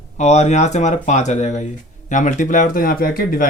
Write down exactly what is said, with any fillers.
और यहाँ से हमारा पाँच आ जाएगा। ये यहाँ मल्टीप्लाई और तो यहाँ पे आके डिवाइड